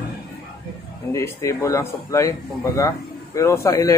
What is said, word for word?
Hindi stable ang supply, kumbaga. Pero sa eleven